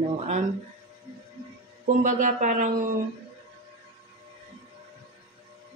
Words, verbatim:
No, um, kumbaga parang